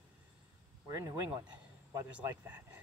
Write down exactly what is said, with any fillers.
We're in New England. Weather's like that.